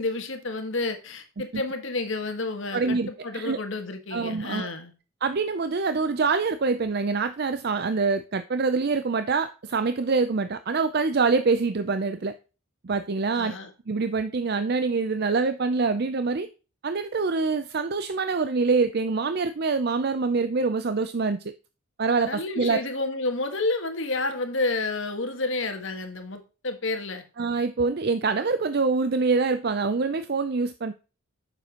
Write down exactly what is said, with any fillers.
இந்த விஷயத்த வந்து திட்டமிட்டு நீங்க வந்து உங்க தொடங்கியிருக்கேன். கட்டுப்பாட்டுக்குள்ள கொண்டு வந்திருக்கீங்க. ஆமா. ஆ. அப்டின்னும்போது அது ஒரு ஜாலியா இருக்கும். இப்ப எங்க நாத்தனாரு ச அந்த கட் பண்றதுலயும் இருக்க மாட்டா, சமைக்கிறதுலயும் இருக்க மாட்டா. ஆனா உட்கார்ந்து ஜாலியா பேசிட்டு இருப்பா அந்த இடத்துல. "பார்த்தீங்களா, ஆ. இப்டி பண்ணிட்டீங்க. அண்ணா நீங்க இது நல்லாவே பண்ணல." அப்டின்ற மாரி அந்த இடத்துல ஒரு சந்தோஷமான ஒரு நிலை இருக்கு. எங்க மாமியாருக்குமே அது மாமனார், மாமியாருக்குமே ரொம்ப சந்தோஷமா இருந்துச்சு. பரவால்ல நல்ல பசங்க விஷயம். எல்லாரும் இதுக்கு உங்களுக்கு முதல்ல வந்து யார் வந்து உறுதுணையா இருந்தாங்க? இந்த மொத்த பேர்ல? ஆ இப்போ வந்து என் கணவர் கொஞ்சம் உறுதுணையா தான் இருப்பாங்க. அவங்களுமே ஃபோன் யூஸ் பண்